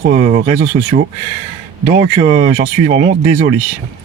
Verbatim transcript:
réseaux sociaux. Donc euh, j'en suis vraiment désolé.